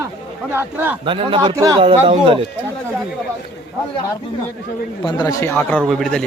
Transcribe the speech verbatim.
धान्यांना भरपूर डाऊन झाले. पंधराशे अकरा रुपये बीड झाली.